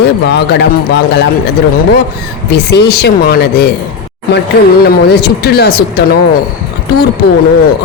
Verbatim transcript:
வாகனம் வாங்கலாம். அது ரொம்ப விசேஷமானது. மற்றும் நம்ம வந்து சுற்றுலா சுற்றணும், டூர் போகணும்